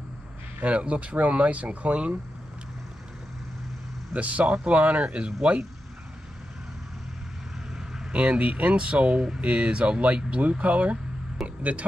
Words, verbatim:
and it looks real nice and clean. The sock liner is white, and the insole is a light blue color. The